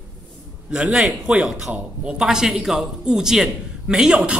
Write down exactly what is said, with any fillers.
人类会有头，我发现一个物件没有头。